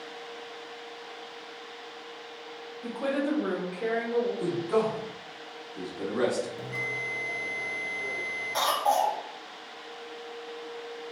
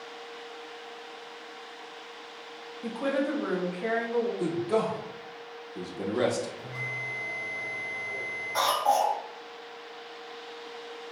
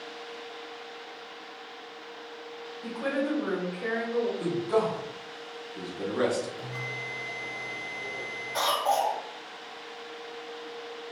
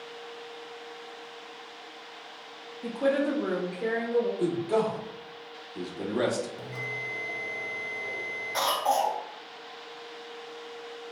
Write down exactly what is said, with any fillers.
He quitted the room carrying the... Good God! He's been arrested.